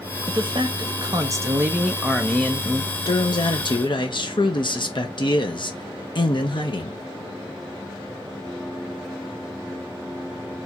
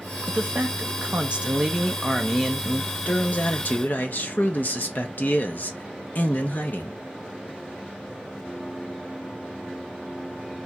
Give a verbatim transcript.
With the fact of Constant leaving the army and from Durham's attitude, I shrewdly suspect he is, and in hiding.